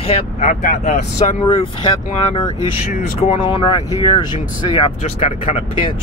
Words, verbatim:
Head, I've got uh, sunroof headliner issues going on right here. As you can see, I've just got it kind of pinched